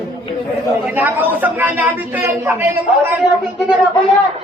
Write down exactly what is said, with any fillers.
Kinakausap nga namin ito yan. Pakilang mo tayo.